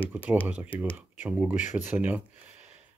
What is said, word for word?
tylko trochę takiego ciągłego świecenia.